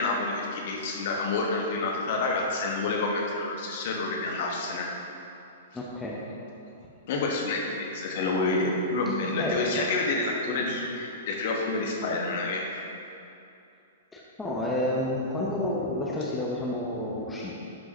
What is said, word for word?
Napoli perché si indaga molto nel privato della ragazza e non vuole commettere lo stesso errore di andarsene. Ok. Comunque su Netflix, se lo vuoi vedere, proprio bello. E devo anche vedere l'attore di, del primo film di Spider-Man. Che... No, ehm, quando l'altra sera siamo usciti,